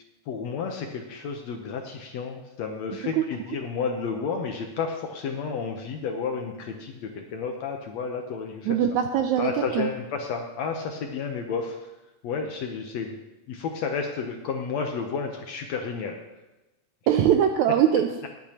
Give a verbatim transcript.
Pour moi, c'est quelque chose de gratifiant. Ça me fait plaisir, moi, de le voir, mais j'ai pas forcément envie d'avoir une critique de quelqu'un d'autre: «Ah, tu vois, là, tu aurais dû Ou faire de le ça. partager Ah, avec ça, quelqu'un. j'aime pas ça. Ah, ça, c'est bien, mais bof». Ouais, c'est c'est il faut que ça reste, heu, comme moi je le vois, un truc super génial. D'accord, oui, tu es